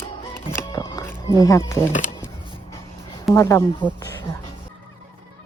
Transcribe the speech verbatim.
Ito, ni Hakel. Malambot siya.